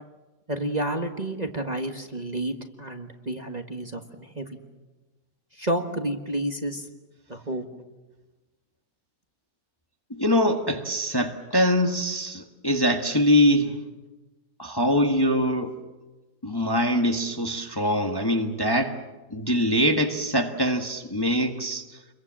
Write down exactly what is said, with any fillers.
reality it arrives late and reality is often heavy. Shock replaces the hope. You know, acceptance is actually how your mind is so strong. I mean, that delayed acceptance makes